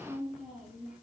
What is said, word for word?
And then